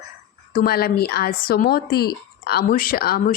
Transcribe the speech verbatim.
तुम्हाला मी आज सोमवती अमुष्य अमुष्य